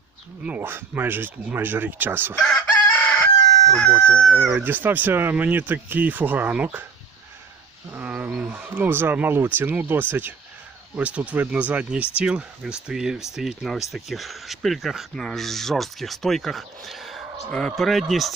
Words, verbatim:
ну, майже, майже рік часу роботи. Дістався мені такий фуганок, ну, за малу ціну досить. Ось тут видно задній стіл, він стоїть, стоїть на ось таких шпильках, на жорстких стойках. Передній